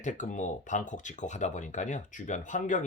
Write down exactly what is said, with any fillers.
재택근무 방콕 직콕 하다 보니까요, 주변 환경이